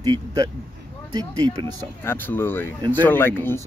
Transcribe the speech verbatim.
deep, that, dig deep into something. Absolutely. And sort of like